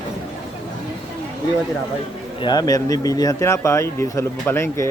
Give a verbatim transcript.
Bilihan tinapay. Yeah, meron din bilihan tinapay dito sa loob ng palengke.